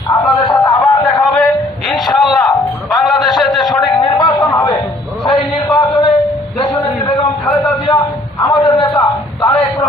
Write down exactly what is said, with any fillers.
আপনাদের সাথে আবার দেখা হবে ইনশাআল্লাহ। বাংলাদেশে যে সঠিক নির্বাচন হবে সেই নির্বাচনে দেশনেত্রী বেগম খালেদা জিয়া আমাদের নেতা তারেক